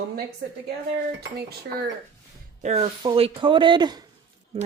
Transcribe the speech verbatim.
I'll mix it together to make sure they're fully coated.